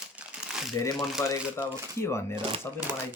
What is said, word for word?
धेरै मन परेको त अब के भन्ने र सबै मलाई